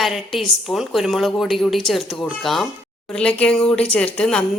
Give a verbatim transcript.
അര ടീസ്പൂൺ കുരുമുളക് പൊടി കൂടി ചേർത്ത് കൊടുക്കാം. ഉരുളക്കിഴങ്ങ് കൂടി ചേർത്ത് നന്നായി